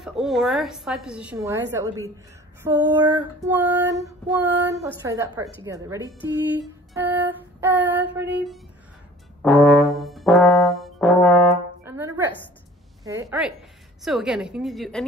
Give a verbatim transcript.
Or slide position wise, that would be four, one, one. Let's try that part together. Ready? D, F, F, ready? And then a rest. Okay, all right. So again, if you need to do any